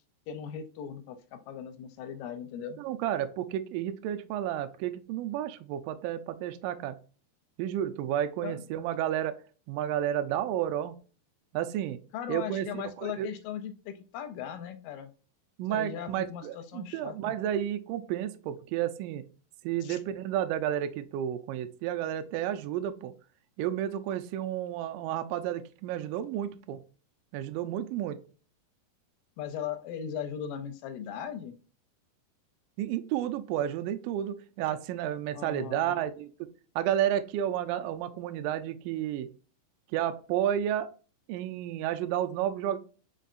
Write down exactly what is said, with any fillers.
tendo um retorno pra ficar pagando as mensalidades, entendeu? Não, cara, por que, que- isso que eu ia te falar? Por que que tu não baixa, pô, pra, te- pra testar, cara? Te juro, tu vai Ca- conhecer uma galera, uma galera da hora, ó. Assim, Cara, eu eu acho que é conheci, eu mais pela conhe- questão de ter que pagar, né, cara? Isso aí mas, já fica mas, uma situação então, chata. mas aí compensa, pô, porque assim, se dependendo da, da galera que tu conhecer, a galera até ajuda, pô. Eu mesmo conheci uma, uma rapaziada aqui que me ajudou muito, pô. Me ajudou muito, muito. Mas ela, eles ajudam na mensalidade? Em, em tudo, pô, ajuda em tudo. Assina Ah, mensalidade. Tudo. A galera aqui é uma, ga- uma comunidade que, que apoia em ajudar os novos jogadores.